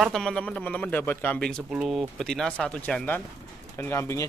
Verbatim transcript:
Teman-teman, teman-teman dapat kambing sepuluh betina, satu jantan, dan kambingnya